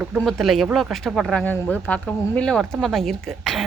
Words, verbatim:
குடும்பத்தில் எவ்வளோ கஷ்டப்படுறாங்கங்கும்போது பார்க்க உண்மையிலே வருத்தமாக தான் இருக்குது.